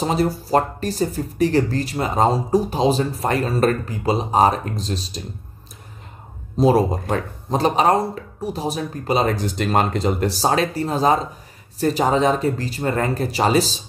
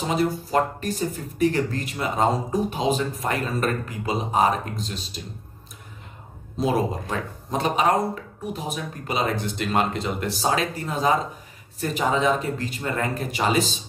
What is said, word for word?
समझिए फोर्टी से फिफ्टी के बीच में around two thousand five hundred people are existing more over, right, मतलब around two thousand people are existing मान के चलते। साढ़े तीन हजार से चार हजार के बीच में रैंक है चालीस,